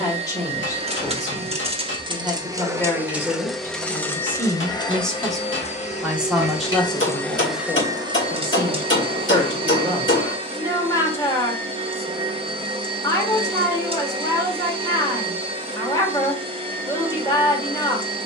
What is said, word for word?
had changed towards me. It had become very reserved and seemed mistrustful. I saw much less of him than before. He seemed to prefer to be alone. No matter. I will tell you as well as I can. However, it will be bad enough.